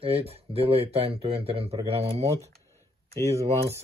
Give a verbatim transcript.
eight delay time to enter in program mode is one